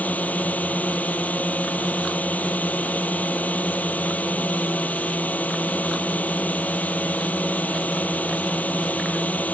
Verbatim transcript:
(no speech)